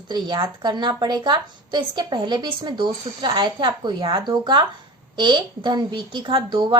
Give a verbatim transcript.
सूत्र याद करना पड़ेगा। तो इसके पहले भी इसमें दो सूत्र आए थे, आपको याद होगा। ए धन बी की घात दो बार